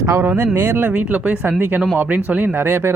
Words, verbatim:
அவரை வந்து நேரில் வீட்டில் போய் சந்திக்கணும் அப்படின்னு சொல்லி நிறைய பேர்